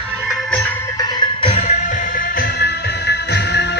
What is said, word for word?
(no speech)